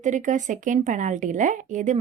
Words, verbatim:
கொடுத்திருக்க செகண்ட் பெனால்ட்டியில் எது